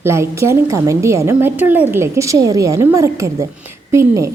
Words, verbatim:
Like ചെയ്യാനും comment ചെയ്യാനും മറ്റുള്ളവരിലേക്ക് ഷെയർ ചെയ്യാനും മറക്കരുത്. പിന്നെ